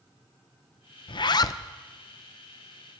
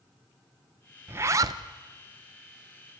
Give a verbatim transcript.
(no speech)